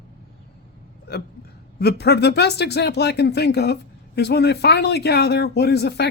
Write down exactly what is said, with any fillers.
Uh, the, the best example I can think of is when they finally gather what is effectively